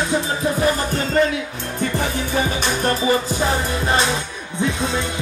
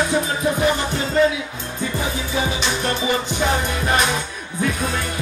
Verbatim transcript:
Mnatazama pembeni, kipaji mganga kutambua mshari ni nani. Ziku